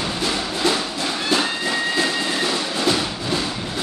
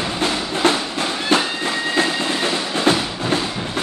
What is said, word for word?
(no speech)